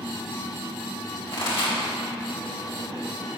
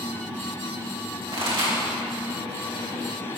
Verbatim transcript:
(no speech)